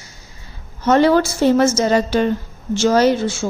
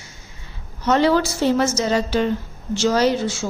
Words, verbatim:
Hollywood's famous director Joy Rousseau.